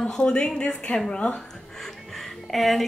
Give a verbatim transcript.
I'm holding this camera and